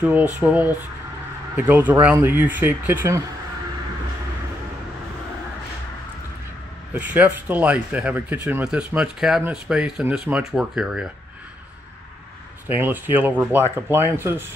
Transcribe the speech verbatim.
dual swivels that goes around the U-shaped kitchen. A chef's delight to have a kitchen with this much cabinet space and this much work area. Stainless steel over black appliances.